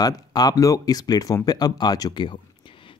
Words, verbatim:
बाद आप लोग इस प्लेटफॉर्म पे अब आ चुके हो।